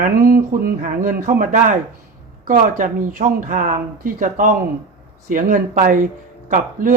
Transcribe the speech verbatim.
งั้นคุณหาเงินเข้ามาได้ก็จะมีช่องทางที่จะต้องเสียเงินไปกับเรื่อง